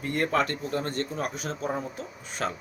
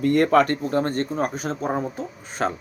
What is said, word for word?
বিয়ে, পার্টি, প্রোগ্রামে যে কোনো অকেশনে পরার মতো শাল।